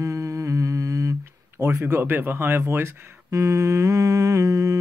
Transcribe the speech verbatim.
mm, or if you've got a bit of a higher voice, mm.